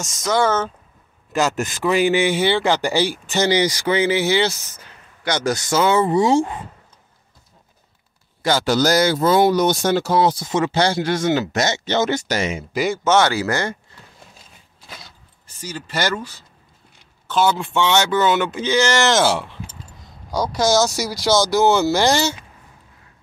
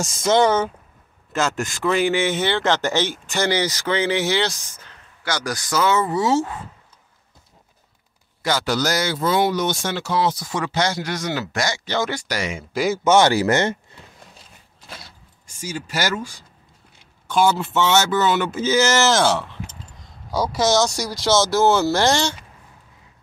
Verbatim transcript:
Yes, sir. Got the screen in here. Got the eight, ten inch screen in here. Got the sunroof. Got the leg room. Little center console for the passengers in the back. Yo, this thing. Big body, man. See the pedals? Carbon fiber on the... Yeah. Okay, I see what y'all doing, man.